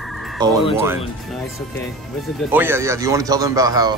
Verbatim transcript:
oh and one. Nice, okay. Where's the good Oh, thing? yeah, yeah. Do you want to tell them about how